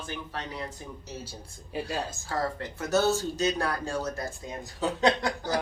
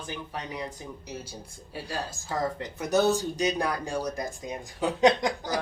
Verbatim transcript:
Housing Financing Agency. It does. Perfect. For those who did not know what that stands for.